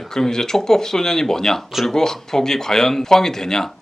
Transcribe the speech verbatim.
그럼 이제 촉법소년이 뭐냐, 그리고 학폭이 과연 포함이 되냐,